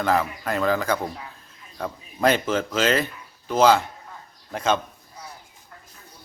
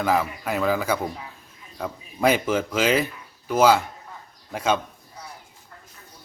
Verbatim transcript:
นามให้มาแล้วนะครับผมครับไม่เปิดเผยตัวนะครับ